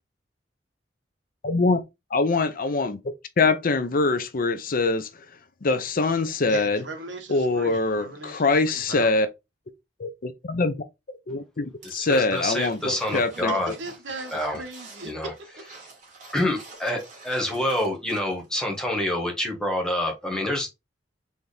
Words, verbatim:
I want, I want, I want chapter and verse where it says, the Son said, yeah, or Christ said, said. I want the Son of God. Um, you know. As well, you know, Santonio, what you brought up, I mean, there's